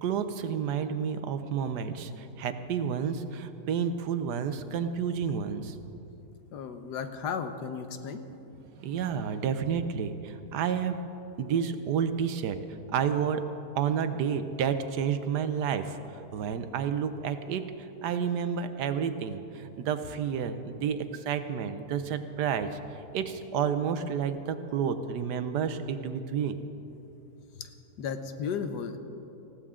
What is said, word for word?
Clothes remind me of moments, happy ones, painful ones, confusing ones. Uh, like how? Can you explain? Yeah, definitely. I have this old t-shirt I wore on a day that changed my life. When I look at it, I remember everything. The fear, the excitement, the surprise. It's almost like the cloth remembers it with me. That's beautiful.